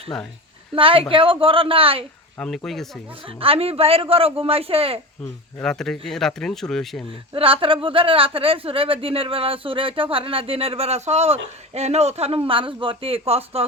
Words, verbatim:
নাই নাই কেউ ঘর নাই। আপনি কই গেছে? আমি বাইরে ঘর ঘুমাইছে। হুম রাতে রাতে চুরি হইছে? এমনি রাতে বুধের রাতে চুরে, দিনের বেলা চুরে হইতে পারে না। দিনের বেলা সব এনে ওঠানো মানুষ ভর্তি কষ্ট